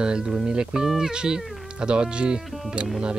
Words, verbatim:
Nel duemilaquindici ad oggi abbiamo una